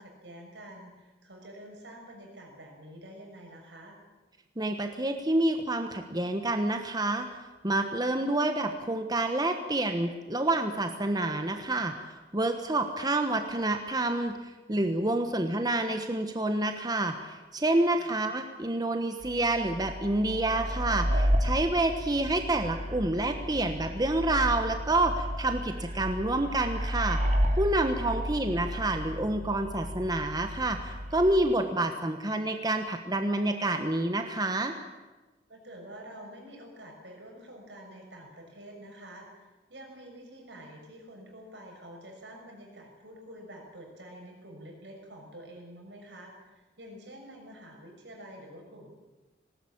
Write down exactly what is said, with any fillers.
ขัดแย้งกันเขาจะเริ่มสร้างบรรยากาศแบบนี้ได้ยังไงล่ะคะในประเทศที่มีความขัดแย้งกันนะคะมักเริ่มด้วยแบบโครงการแลกเปลี่ยนระหว่างศาสนานะคะเวิร์กช็อปข้ามวัฒนธรรมหรือวงสนทนาในชุมชนนะคะเช่นนะคะอินโดนีเซียหรือแบบอินเดียค่ะใช้เวทีให้แต่ละกลุ่มแลกเปลี่ยนแบบเรื่องราวแล้วก็ทำกิจกรรมร่วมกันค่ะผู้นำท้องถิ่นนะคะหรือองค์กรศาสนาค่ะก็มีบทบาทสำคัญในการผลักดันบรรยากาศนี้นะคะถ้าเกิดว่าเราไม่มีโอกาสไปร่วมโครงการในต่างประเทศนะคะยังมีวิธีไหนที่คนทั่วไปเขาจะสร้างบรรยากาศพูดคุยแบบเปิดใจในกลุ่มเล็กๆของตัวเองบ้างไหมคะอย่างเช่นในมหาวิทยาลัยหรือว่ากลุ่ม